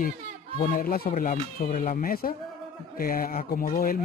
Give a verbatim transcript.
y ponerla sobre la, sobre la mesa que acomodó él.